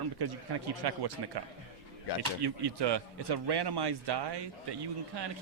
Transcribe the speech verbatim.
because you can kind of keep track of what's in the cup. Gotcha. It's, you, it's a it's a randomized die that you can kind of